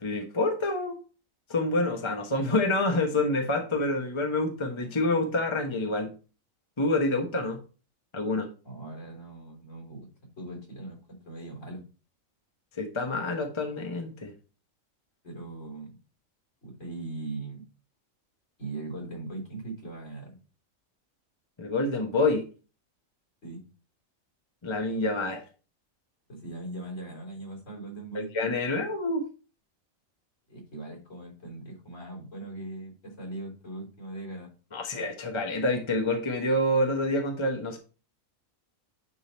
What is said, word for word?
No importa, po. Son buenos, o sea, no son buenos, son nefastos, pero igual me gustan. De chico me gustaba Ranger igual. ¿Tú a ti te gusta o no? ¿Alguna? Ahora no, no me gusta. El fútbol chileno lo encuentro medio malo. Se está malo actualmente. Pero, puta, y, y el Golden Boy, ¿quién crees que va a ganar? El Golden Boy, Sí. Lamine Yamal. Entonces ya mi Yamal ya ganó el año pasado el Golden El Boy. que gane de nuevo. Es que igual es como el pendejo más bueno que, que ha salido esta última década. No, se ha hecho caleta, ¿viste? El gol que metió el otro día contra el. No sé.